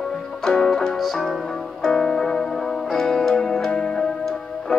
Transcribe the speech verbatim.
(no speech)